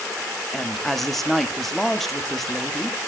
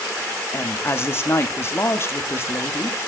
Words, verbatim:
And as this knight was lodged with this lady,